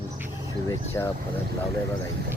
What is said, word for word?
शुभेच्छा फलक लावलंय बघा इथं.